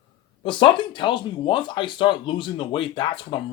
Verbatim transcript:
But something tells me once I start losing the weight, that's when I'm